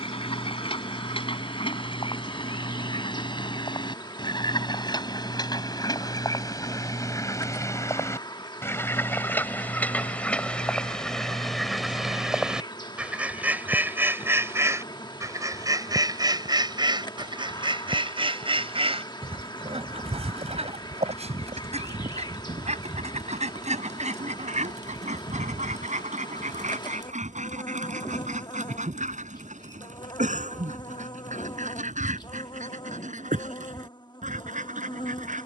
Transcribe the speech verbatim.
(no speech)